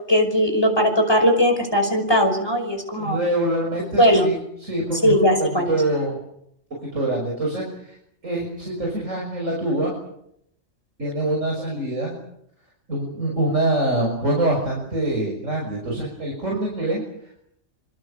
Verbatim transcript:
que lo, para tocarlo tienen que estar sentados, ¿no? Y es como, Regularmente bueno, sí, sí, porque es sí, un ya sé cuál es. cachito poquito grande. Entonces, eh, si te fijas en la tuba, tiene una salida, un, un- una, un fondo bastante grande. Entonces, el corte inglés